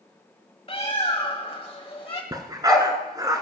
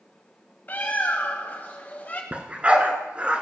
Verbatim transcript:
(no speech)